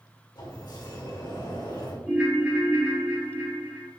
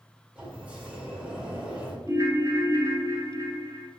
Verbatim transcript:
(no speech)